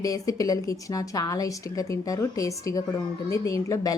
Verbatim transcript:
డేసి పిల్లలకి ఇచ్చినా చాలా ఇష్టంగా తింటారు, టేస్టీగా కూడా ఉంటుంది. దీంట్లో బెల్లం